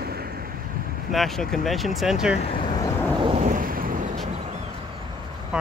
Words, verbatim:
National Convention Center.